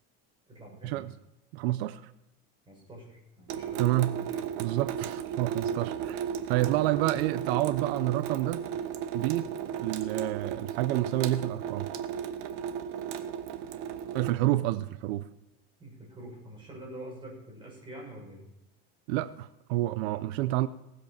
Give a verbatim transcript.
تطلع بكام؟ شهد خمستاشر. خمستاشر تمام بالظبط، هو خمستاشر. هيطلع لك بقى ايه تعوض بقى عن الرقم ده بالحاجة المساوية ليه في الأرقام، في الحروف قصدي، في الحروف. في الحروف خمستاشر ده اللي هو قصدك بالاسكي يعني ولا ايه؟ لا، هو ما هو- مش انت عندك